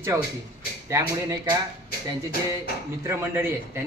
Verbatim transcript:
इच्छा होती, त्यामुळे नाही का त्यांचे जे मित्रमंडळी आहे